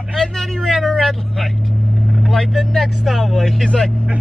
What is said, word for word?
And then he ran a red light. Like the next stoplight, he's like,